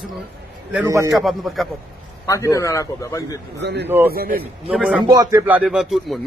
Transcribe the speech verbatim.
Là, nous pas capables, nous pas capables. Pas qui est dans la coupe, pas qui est. Non, non, on botte plat devant tout le monde.